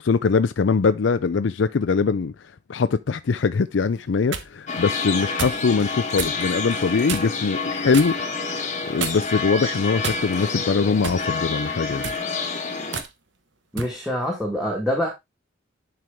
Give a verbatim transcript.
خصوصا انه كان لابس كمان بدله، كان لابس جاكيت غالبا حاطط تحتيه حاجات يعني حمايه، بس مش حاسه منفوخ خالص، بني ادم طبيعي جسمه حلو، بس واضح ان هو شكله من الناس اللي فعلا هم عصب دول ولا حاجه يعني. مش عصب، آه، ده بقى